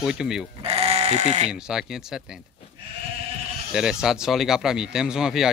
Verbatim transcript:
oito mil. Repetindo, só quinhentos e setenta. Interessado, só ligar para mim. Temos uma viagem